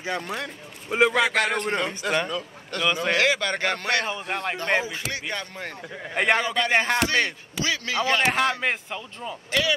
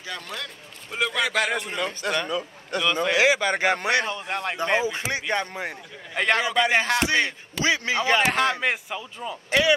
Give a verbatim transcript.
Got money. Well, look right back over there. That's enough. That's enough. Everybody got money. The whole clique got money. Hey, y'all gonna get that hot mess with me. I want that hot mess so drunk.